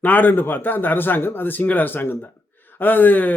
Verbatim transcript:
நாடுன்னு பார்த்தா அந்த அரசாங்கம் அது சிங்கள அரசாங்கம் தான். அதாவது